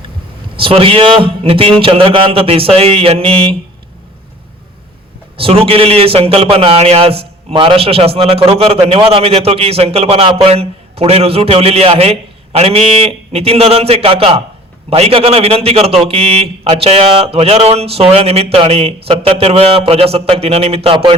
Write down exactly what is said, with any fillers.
स्वर्गीय नितीन चंद्रकांत देसाई यांनी सुरू केलेली ही संकल्पना आणि आज महाराष्ट्र शासनाला खरोखर धन्यवाद आम्ही देतो की ही संकल्पना आपण पुढे रुजू ठेवलेली आहे। आणि मी नितीन दादांचे काका भाई काकांना विनंती करतो की आजच्या या ध्वजारोहण सोहळ्यानिमित्त आणि सत्याहत्तरव्या प्रजासत्ताक दिनानिमित्त आपण